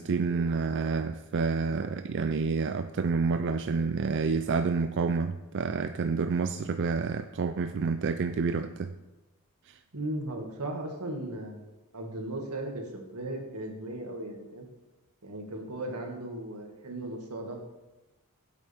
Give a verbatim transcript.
الصين آه، ف يعني أكتر من مرة عشان آه، يساعدوا المقاومة، فكان دور مصر آه، قومي في المنطقة كان كبير وقتها. امم هو بصراحة أصلا آه، عبد الناصر يعني في الشخصية كاريزمية أوي يعني فاهم. يعني كان قائد عنده آه، حلم مشروع ضخم.